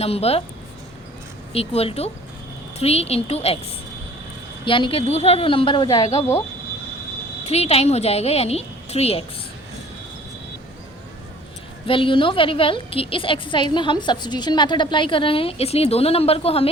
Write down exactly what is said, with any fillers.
Number equal to three into x, यानी कि दूसरा जो नंबर हो जाएगा वो थ्री टाइम हो जाएगा, यानी three x. Well you know very well कि इस एक्सरसाइज में हम सब्स्टिट्यूशन मेथड अप्लाई कर रहे हैं, इसलिए दोनों नंबर को हमें